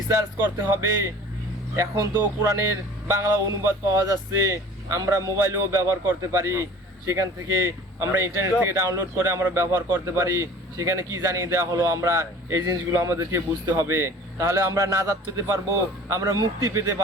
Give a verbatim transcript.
Research করতে হবে। এখন তো কোরআনের বাংলা অনুবাদ পাওয়া যাচ্ছে, আমরা মোবাইলেও ব্যবহার করতে পারি, সেখান থেকে আমরা ইন্টারনেট থেকে ডাউনলোড করে আমরা ব্যবহার করতে পারি। সেখানে কি জানিয়ে দেওয়া হলো আমরা এই জিনিসগুলো আমাদেরকে বুঝতে হবে, তাহলে আমরা নাজাত পেতে পারবো, আমরা মুক্তি পেতে পারবো।